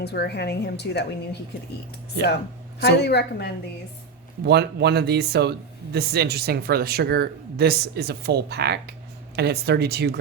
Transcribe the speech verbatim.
we were handing him to that we knew he could eat. So, yeah. highly so, recommend these. One one of these, so this is interesting for the sugar. This is a full pack, and it's thirty-two grams.